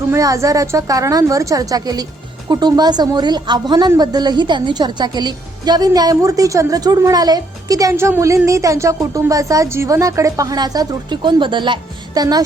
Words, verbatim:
त्यामुळे आजाराच्या कारणांवर चर्चा केली. कुटुंबासमोरील आव्हानांबद्दलही त्यांनी चर्चा केली. यावेळी न्यायमूर्ती चंद्रचूड म्हणाले की त्यांच्या मुलींनी त्यांच्या कुटुंबाचा जीवनाकडे पाहण्याचा दृष्टिकोन बदललाय. त्यांना